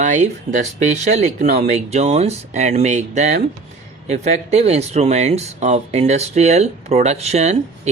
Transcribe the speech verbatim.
five the special economic zones and make them effective instruments of industrial production,